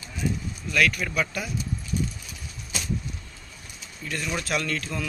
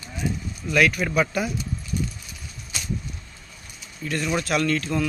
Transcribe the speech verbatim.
Light weight బట్ట. ఈ design కూడా చాలా నీట్గా ఉంది.